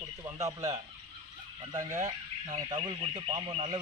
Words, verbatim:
கொடுத்து வந்தாப்புல வந்தாங்க. நாங்கள் தகவல் கொடுத்து பாம்பு நல்ல